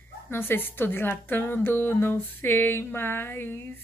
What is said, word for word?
Não sei se estou dilatando, não sei, mas...